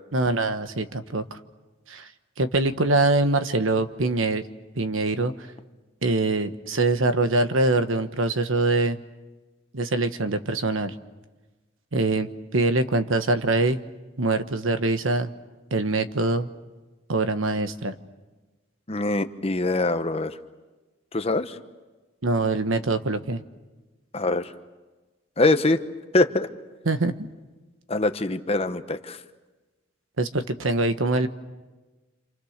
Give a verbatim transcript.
No, nada, sí, tampoco. ¿Qué película de Marcelo Piñe- Piñeiro eh, se desarrolla alrededor de un proceso de, de selección de personal? Eh, Pídele cuentas al rey, Muertos de risa, El método, Obra maestra. Ni idea, brother. ¿Tú sabes? No, El método coloqué. A ver. Eh, sí. A la chiripera, mi pex. Pues porque tengo ahí como el